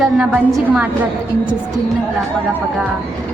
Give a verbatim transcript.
ನನ್ನ ಬಂಜಿಗೆ ಮಾತ್ರ ಇಂಚು ಸ್ಕಿನ್ ಪಗ ಪಗ